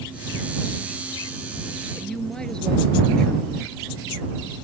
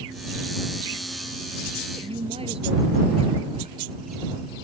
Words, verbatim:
You might as well.